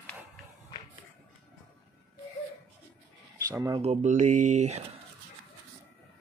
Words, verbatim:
Sama gue beli